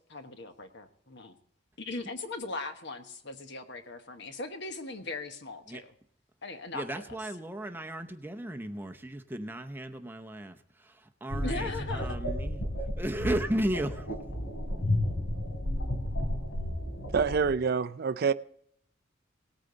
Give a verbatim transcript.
kind of a deal breaker for me. And someone's laugh once was a deal breaker for me. So it can be something very small too. Yeah, anyway, yeah that's why Laura and I aren't together anymore. She just could not handle my laugh. All right, um, Neil. Neil. Oh, here we go. Okay.